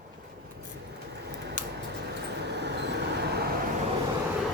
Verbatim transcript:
(no speech)